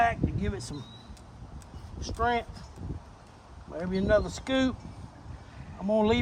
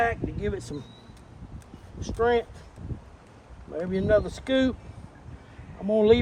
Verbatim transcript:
back to give it some strength. Maybe another scoop. I'm gonna leave